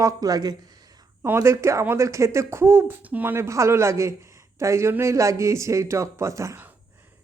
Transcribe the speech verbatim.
টক লাগে, আমাদেরকে আমাদের খেতে খুব মানে ভালো লাগে, তাই জন্যই লাগিয়েছি এই টক পাতা।